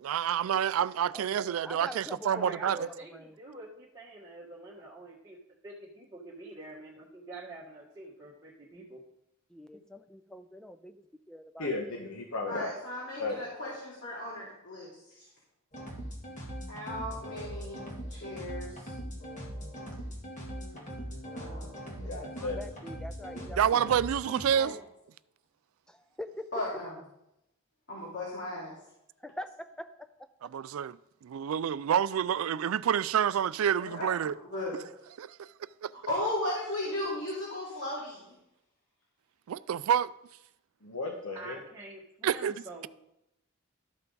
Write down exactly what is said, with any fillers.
I, I'm not. I'm, I can't answer that though. I, I can't confirm what the matter. What they can do if you're saying there's a limit of only fifty people can be there, man. You got to have enough seating for fifty people. Yeah, some of these hosts they don't. They just be caring about. Yeah, he, he probably. All right, so I'm making a questions for owner list. How many chairs? Y'all want to play musical chairs? Fuck no. I'm gonna bust my ass. I'm about to say, look, look, as long as we look, if we put insurance on the chair, then we can play that. Oh, what if we do musical floaty? What the fuck? What the heck? I can't swim, so